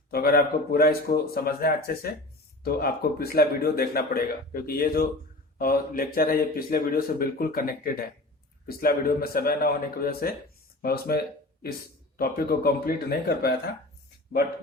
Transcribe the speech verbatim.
तो अगर आपको पूरा इसको समझना है अच्छे से तो आपको पिछला वीडियो देखना पड़ेगा, क्योंकि ये जो लेक्चर है ये पिछले वीडियो से बिल्कुल कनेक्टेड है। पिछला वीडियो में समय ना होने की वजह से मैं उसमें इस टॉपिक को कंप्लीट नहीं कर पाया था, बट